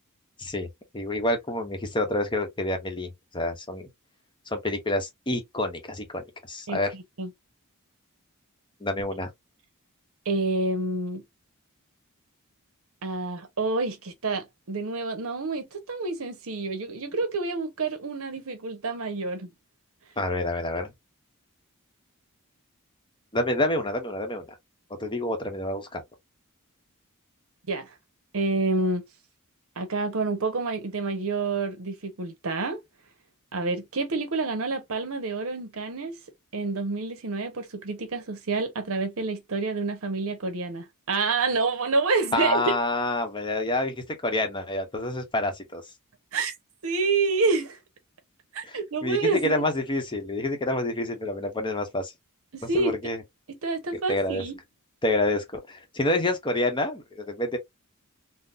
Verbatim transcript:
Sí, igu- igual como me dijiste la otra vez, creo que de Amélie, o sea, son, son películas icónicas, icónicas. A ver, Exacto. dame una. Em, ah, oh, es que está de nuevo. No, esto está muy sencillo. Yo, yo creo que voy a buscar una dificultad mayor. A ver, a ver, a ver. Dame, dame una, dame una, dame una. O te digo otra, me la va buscando. Ya. Em, acá con un poco ma- de mayor dificultad. A ver, ¿qué película ganó la Palma de Oro en Cannes en dos mil diecinueve por su crítica social a través de la historia de una familia coreana? Ah, no, no puede ser. Ah, pues ya, ya dijiste coreano, ya, entonces es Parásitos. Sí, no Me puede dijiste que era ser. más difícil, me dijiste que era más difícil, pero me la pones más fácil. No sé Sí, por está, qué, está, está que te agradezco, fácil. te agradezco. Si no decías coreana, de repente,